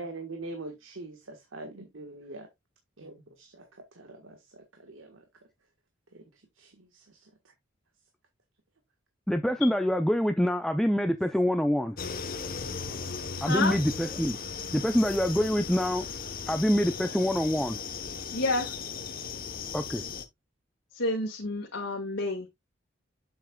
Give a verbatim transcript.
And in the name of Jesus, hallelujah. Thank you, Jesus. The person that you are going with now, have you met the person one-on-one? Have you huh? met the person? The person that you are going with now, have you met the person one-on-one? Yes. Okay. Since um, May.